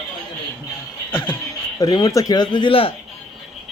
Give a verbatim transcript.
रिमोटचा खेळच नाही दिला.